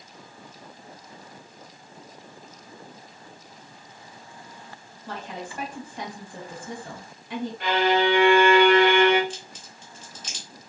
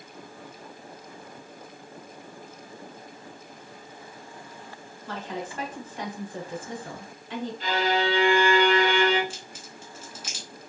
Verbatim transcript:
Mike had expected sentence of dismissal, and he...